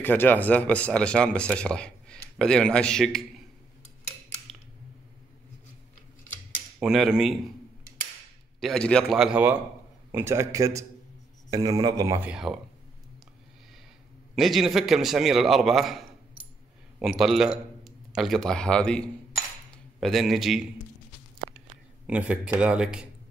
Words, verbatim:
جاهزة بس علشان بس اشرح. بعدين نعشق ونرمي لأجل يطلع الهواء ونتأكد ان المنظم ما فيه هواء. نيجي نفك المسامير الأربعة ونطلع القطعة هذه. بعدين نجي نفك كذلك